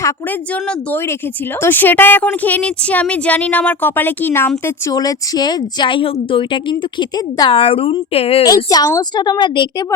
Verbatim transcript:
ঠাকুরের জন্য দই রেখেছিল, তো সেটা এখন খেয়ে নিচ্ছি। আমি জানি না আমার কপালে কি নামতে চলেছে, যাই হোক দইটা কিন্তু খেতে দারুণ টেস্ট। এই চামচটা তোমরা দেখতে পারো।